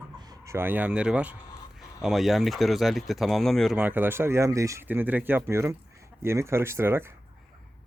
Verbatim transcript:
Şu an yemleri var. Ama yemlikleri özellikle tamamlamıyorum arkadaşlar. Yem değişikliğini direkt yapmıyorum. Yemi karıştırarak